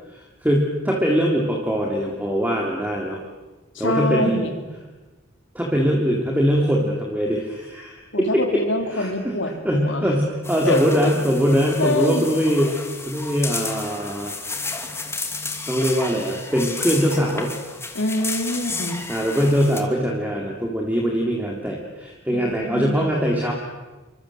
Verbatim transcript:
คือถ้าเป็นเรื่องอุปกรณ์เนี่ยยังพอว่ากันได้เนาะแต่ใช่ว่าถ้าเป็นถ้าเป็นเรื่องอื่นถ้าเป็นเรื่องคนนะทำไงดีโอ้ถ้ามันเป็นเรื่องคนนี่ปวดหัวอ่าสมมตินะสมมตินะสมมติว่าคุณมีคุณมีอ่าต้องเรียกว่าอะไรนะเป็นเพื่อนเจ้าสาวอืมอ่าเป็นเพื่อนเจ้าสาวไปจัดงานนะทุกวันนี้วันนี้มีงานแต่งเป็นงานแต่งเอาเฉพาะงานแต่งชับ